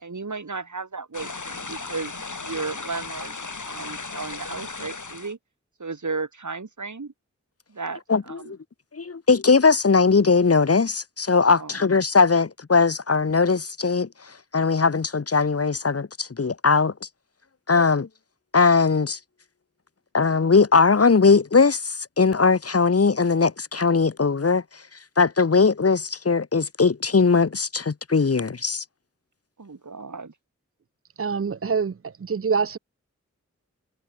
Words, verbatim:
and you might not have that white because your landlord um, is selling the house, right, Cindy? So is there a time frame that um, they gave us a ninety day notice? So October oh. seventh was our notice date, and we have until January seventh to be out. Um, and um, we are on wait lists in our county and the next county over, but the wait list here is eighteen months to three years. Oh God. Um, have, did you ask